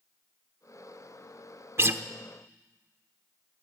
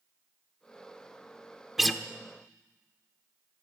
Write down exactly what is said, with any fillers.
(no speech)